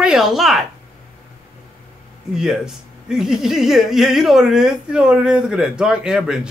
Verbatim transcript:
pray a lot. Yes. Yeah, yeah, you know what it is. You know what it is. Look at that dark amber and